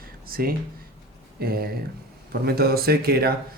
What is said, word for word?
¿sí? Eh, por método C, que era